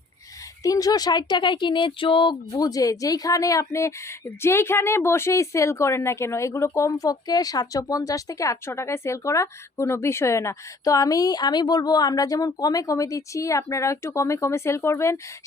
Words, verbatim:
তিনশো ষাট টাকায় কিনে চোখ বুঝে যেইখানে আপনি যেইখানে বসেই সেল করেন না কেন, এগুলো কমপক্ষে সাতশো পঞ্চাশ থেকে আটশো টাকায় সেল করা কোনো বিষয় না। তো আমি আমি বলবো আমরা যেমন কমে কমে দিচ্ছি, আপনারা একটু কমে কমে সেল করবেন।